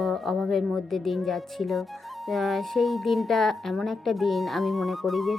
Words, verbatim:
অভাবের মধ্যে দিন যাচ্ছিল। সেই দিনটা এমন একটা দিন আমি মনে করি যে